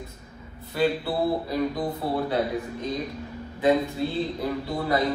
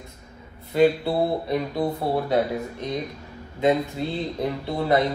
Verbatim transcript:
फिर two into four that is eight, then three into nine